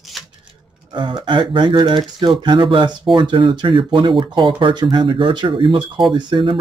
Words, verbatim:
Uh, Vanguard Axial, Counterblast four, until end of the turn, your opponent would call cards from hand to guard circle. You must call the same number